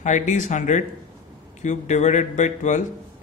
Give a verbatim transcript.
Height is one hundred, cube divided by twelve.